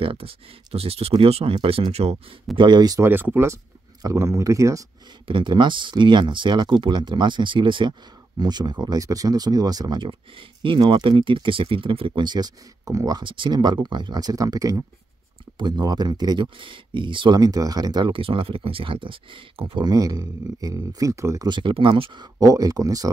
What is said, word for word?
de altas. Entonces esto es curioso, a mí me parece mucho. Yo había visto varias cúpulas, algunas muy rígidas, pero entre más liviana sea la cúpula, entre más sensible sea, mucho mejor. La dispersión del sonido va a ser mayor y no va a permitir que se filtren frecuencias como bajas. Sin embargo, al ser tan pequeño, pues no va a permitir ello y solamente va a dejar entrar lo que son las frecuencias altas, conforme el, el filtro de cruce que le pongamos o el condensador